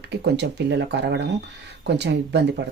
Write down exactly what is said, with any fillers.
కొంచెం పిల్లలకు అరగడం కొంచెం ఇబ్బంది పడుతుంది.